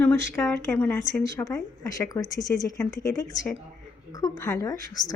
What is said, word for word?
নমস্কার, কেমন আছেন সবাই? আশা করছি যে যেখান থেকে দেখছেন খুব ভালো আর সুস্থ